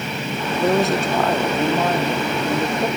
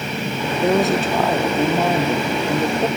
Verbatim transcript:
There was a trial in London, and the